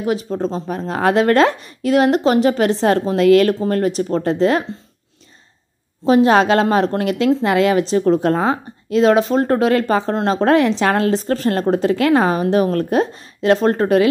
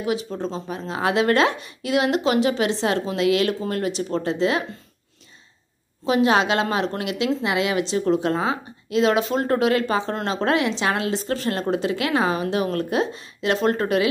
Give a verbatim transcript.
வச்சு போட்டிருக்கோம் பாருங்கள். அதை விட இது வந்து கொஞ்சம் பெருசாக இருக்கும். இந்த ஏழு குமிழ் வச்சு போட்டது கொஞ்சம் அகலமாக இருக்கும். நீங்கள் திங்ஸ் நிறையா வச்சு கொடுக்கலாம். இதோட ஃபுல் டுட்டோரியல் பார்க்கணுன்னா கூட என் சேனல் டிஸ்கிரிப்ஷனில் கொடுத்துருக்கேன். நான் வந்து உங்களுக்கு இதில் ஃபுல் டுட்டோரியல்